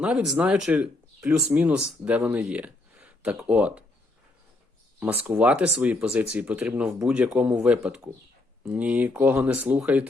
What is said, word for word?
навіть знаючи плюс-мінус, де вони є. Так от, маскувати свої позиції потрібно в будь-якому випадку. Нікого не слухайте.